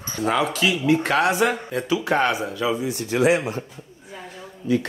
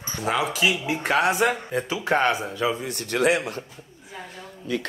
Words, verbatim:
Afinal, que me casa é tu casa. Já ouviu esse dilema? Já, já ouvi. Me